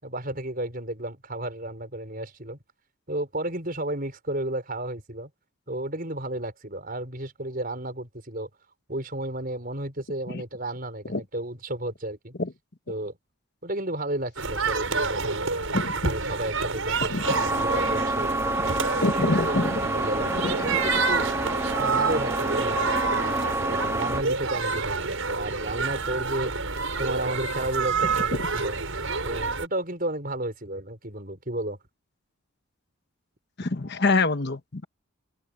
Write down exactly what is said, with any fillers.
বাসা থেকে কয়েকজন দেখলাম খাবার রান্না করে নিয়ে আসছিল। তো পরে কিন্তু সবাই মিক্স করে ওগুলা খাওয়া হয়েছিল। তো ওটা কিন্তু ভালোই লাগছিল। আর বিশেষ করে যে রান্না করতেছিল ওই সময়, মানে মনে হইতেছে মানে এটা রান্না না, এখানে একটা উৎসব হচ্ছে আর কি। তো ওটা কিন্তু ভালোই লাগছিল পরে যে যখন আহ, সবাই একসাথে বসে খাবার দাবার শেষ, তো আসলে অনেক মজা লাগছিল। কিন্তু আহ, ভালোই লাগছিল এই এই রান্নার বিষয়টা অনেক বেশি ভালো লাগছে। আর রান্নার পর যে তোমার আমাদের খেলাধুলার সেকশনটা ছিল, তো ওটাও কিন্তু অনেক ভালো হয়েছিল, না কি বন্ধু, কি বলো? হ্যাঁ হ্যাঁ বন্ধু।